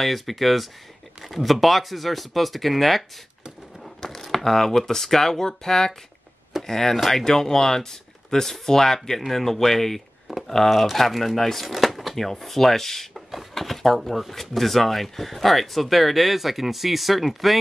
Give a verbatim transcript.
is because the boxes are supposed to connect uh, with the Skywarp pack, and I don't want this flap getting in the way of having a nice, you know, flesh artwork design. Alright, so there it is. I can see certain things.